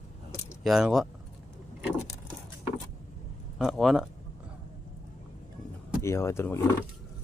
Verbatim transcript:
Yan ko. Ah, kuha na. Iyaw ito mag-ihaw.